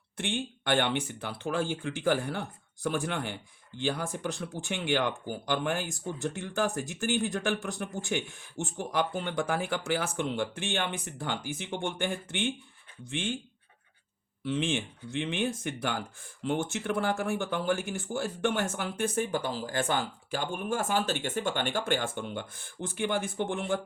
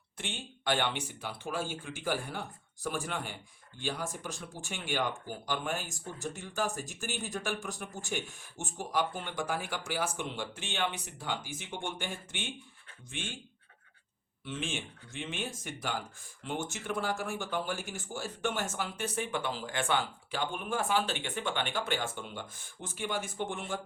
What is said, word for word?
त्रि-आयामी सिद्धांत, थोड़ा ये क्रिटिकल है ना, समझना है। यहाँ से प्रश्न पूछेंगे आपको और मैं इसको जटिलता से, जितनी भी जटिल प्रश्न पूछे उसको आपको मैं बताने का प्रयास करूंगा। त्रि-आयामी सिद्धांत, इसी को बोलते हैं त्रिविमीय विमीय सिद्धांत। मैं वो चित्र बनाकर नहीं बताऊंगा, लेकिन इसको एकदम आसान से बताऊंगा, आसान क्या बोलूंगा, आसान तरीके से बताने का प्रयास करूंगा। उसके बाद इसको बोलूंगा